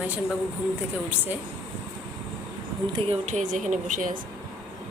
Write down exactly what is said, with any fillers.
মাইশান বাবু ঘুম থেকে উঠছে, ঘুম থেকে উঠে যেখানে বসে আছে